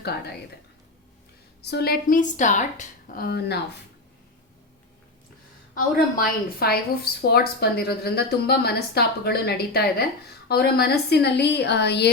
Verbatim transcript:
Card ಆಗಿದೆ. So let me start ನಾವ್. ಅವರ ಮೈಂಡ್ ಫೈವ್ ಆಫ್ ಸ್ವಾರ್ಡ್ಸ್ ಬಂದಿರೋದ್ರಿಂದ ತುಂಬ ಮನಸ್ತಾಪಗಳು ನಡೀತಾ ಇದೆ. ಅವರ ಮನಸ್ಸಿನಲ್ಲಿ